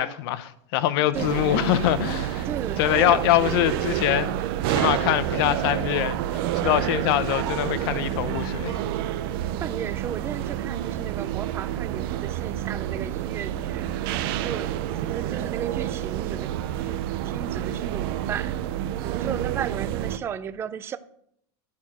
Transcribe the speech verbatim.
嘛，然后没有字幕，真的要要不是之前起码看了不下三遍，去到线下的时候真的会看得一头雾水。那你也是，我之前去看就是那个魔法少女的线下的那个音乐剧，就就是那个剧情的那个听只是听不明白，有时候那外国人在那笑，你也不知道在笑。